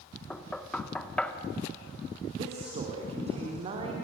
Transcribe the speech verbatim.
This story contains nine